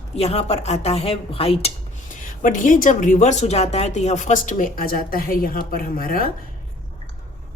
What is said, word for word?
यहाँ पर आता है वाइट, बट ये जब रिवर्स हो जाता है तो यहाँ फर्स्ट में आ जाता है यहाँ पर हमारा